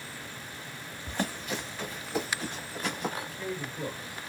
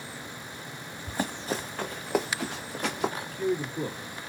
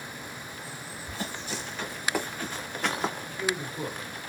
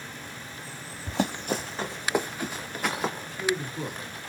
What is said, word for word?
Carry the book.